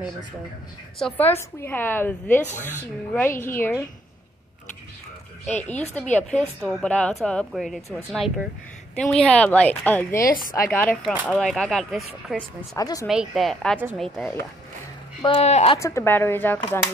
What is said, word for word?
This way. So first we have this right here. It used to be a pistol, but I also upgraded to a sniper. Then we have like uh, this. I got it from uh, like I got this for Christmas. I just made that. I just made that, yeah. But I took the batteries out because I need